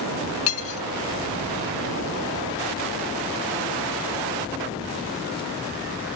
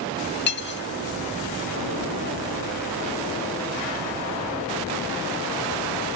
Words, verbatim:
(no speech)